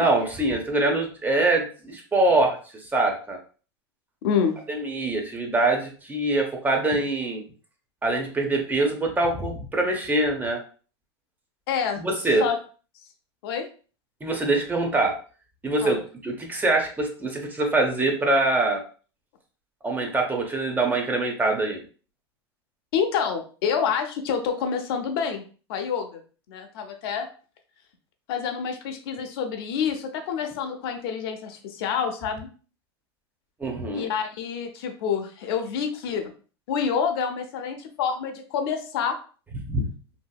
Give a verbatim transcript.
Não, sim, eu tô querendo é, esporte, saca? Hum. Academia, atividade que é focada em, além de perder peso, botar o corpo pra mexer, né? É, Você, só. Oi? e você, deixa eu perguntar. E você, Ah. o que que você acha que você você precisa fazer pra aumentar a tua rotina e dar uma incrementada aí? Então, eu acho que eu tô começando bem com a yoga, né? Eu tava até fazendo umas pesquisas sobre isso, até conversando com a inteligência artificial, sabe? E Uhum. aí, tipo, eu vi que o yoga é uma excelente forma de começar